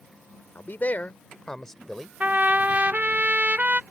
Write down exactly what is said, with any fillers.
I'll be there, promised Billy.